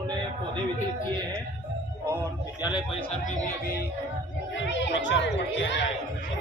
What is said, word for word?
उन्होंने पौधे वितरित किए हैं और विद्यालय परिसर में भी अभी वृक्षारोपण किया जाएगा।